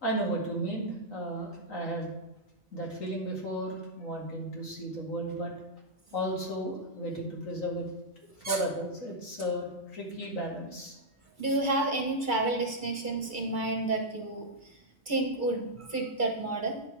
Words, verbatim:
I know what you mean. Uh, I have that feeling before, wanting to see the world, but also waiting to preserve it for others. It's a tricky balance. Do you have any travel destinations in mind that you think would fit that model?